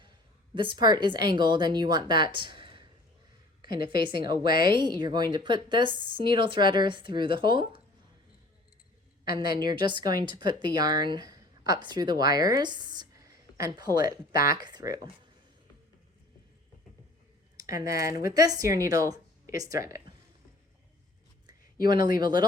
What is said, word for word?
this part is angled and you want that kind of facing away, you're going to put this needle threader through the hole, and then you're just going to put the yarn up through the wires and pull it back through. And then with this, your needle is threaded. You want to leave a little